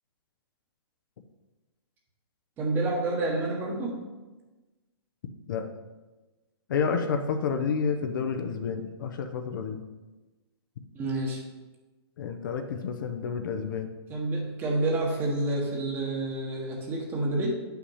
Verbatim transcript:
كان بيلعب دوري الماني برضو. لا. هي اشهر فتره دي هي في الدوري الاسباني، اشهر فتره دي. ماشي. يعني انت ركز مثلا في الدوري الاسباني. كان بي... كان بيلعب في ال... في ال... اتلتيكو مدريد.